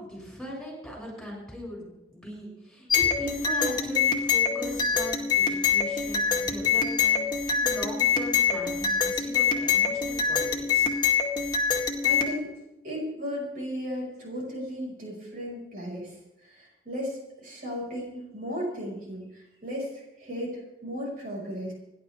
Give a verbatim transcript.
different our country would be if people actually focused on education, development, and long-term planning instead of emotional politics. I think it would be a totally different place. Less shouting, more thinking, less hate, more progress.